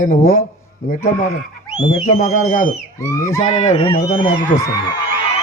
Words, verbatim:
నువ్వు నువ్వు ఎట్లా మగ నువ్వు ఎట్లా మగాడు కాదు నీ మీసాలనే మగతనం అనిపిస్తుంది.